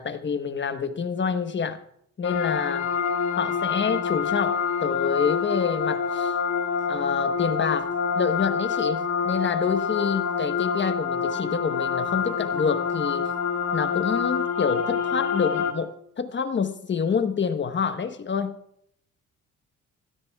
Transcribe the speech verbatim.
Tại vì mình làm về kinh doanh chị ạ, nên là họ sẽ chú trọng tới về mặt uh, tiền bạc, lợi nhuận ấy chị. Nên là đôi khi cái ca pê i của mình, cái chỉ tiêu của mình là không tiếp cận được thì nó cũng kiểu thất thoát được một thất thoát một xíu nguồn tiền của họ đấy chị ơi.